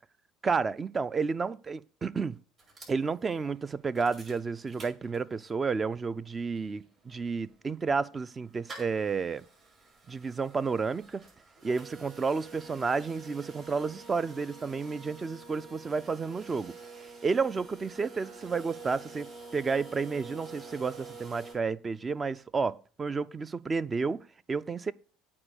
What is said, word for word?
Cara, então, ele não tem. Ele não tem muito essa pegada de, às vezes, você jogar em primeira pessoa. Ele é um jogo de, de entre aspas, assim, ter, é, de visão panorâmica. E aí você controla os personagens e você controla as histórias deles também, mediante as escolhas que você vai fazendo no jogo. Ele é um jogo que eu tenho certeza que você vai gostar, se você pegar aí pra emergir. Não sei se você gosta dessa temática R P G, mas, ó, foi um jogo que me surpreendeu. Eu tenho certeza